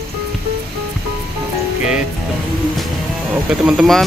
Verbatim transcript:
Oke, oke teman-teman,